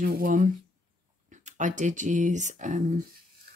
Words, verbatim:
one, I did use um,